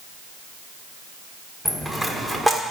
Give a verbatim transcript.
(no speech)